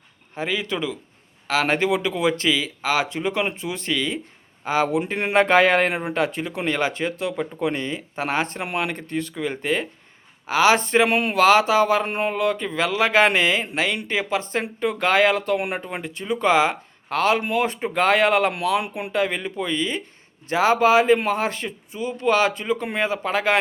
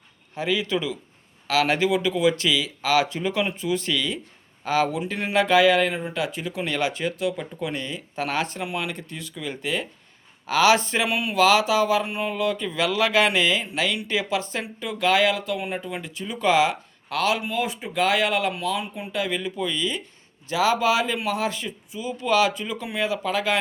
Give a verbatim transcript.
హరీతుడు ఆ నది ఒడ్డుకు వచ్చి ఆ చిలుకను చూసి ఆ ఒంటి నిండా గాయాలైనటువంటి ఆ చిలుకను ఇలా చేత్తో పట్టుకొని తన ఆశ్రమానికి తీసుకువెళ్తే ఆశ్రమం వాతావరణంలోకి వెళ్ళగానే నైంటీ పర్సెంట్ గాయాలతో ఉన్నటువంటి చిలుక ఆల్మోస్ట్ గాయాలు అలా మానుకుంటా వెళ్ళిపోయి జాబాలి మహర్షి చూపు ఆ చిలుక మీద పడగానే